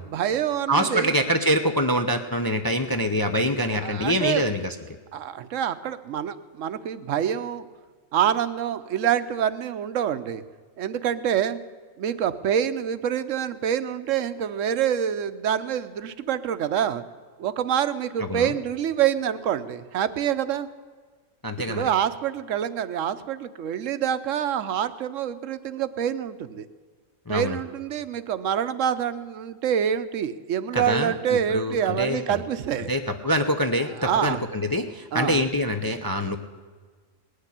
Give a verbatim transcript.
భయం అన్నది హాస్పిటల్‌కి ఎక్కడ చేరుకోకుండా ఉంటాను నేను టైంకనేది, ఆ భయం కానీ అట్లాంటియి ఏమి అంటే ఎయలేదా మీకసలకి? ఆహ్, అంటే అక్కడ మన మనకి భయం, ఆనందం ఇలాంటివన్నీ ఉండవండి. ఎందుకంటే మీకు ఆ పెయిన్ విపరీతమైన పెయిన్ ఉంటే ఇంక వేరే దాని మీద దృష్టి పెట్టరు కదా! ఒక మారు మీకు అవును. పెయిన్ రిలీవ్ అయిందనుకోండి హ్యాపీయే కదా! అంతేగా ఇప్పుడు మరి. హాస్పిటల్‌కెళ్ళంగానే హాస్పిటల్‌కి వెళ్ళేదాకా హార్ట్ ఏమో విపరీతంగా పెయిన్ ఉంటుంది. పెయిన్ అవునండి. ఉంటుంది. మీకు మరణ బాధ అంటే ఏమిటి? కదా! యమునాళ్ళు అంటే ఇప్పుడు ఏమిటి? అంటే, అవన్నీ కనిపిస్తాయి. అంటే తప్పుగా అనుకోకండి. ఆ! తప్పుగా అనుకోకండి ఇది. ఆ! అంటే ఏంటి అనంటే ఆ నొ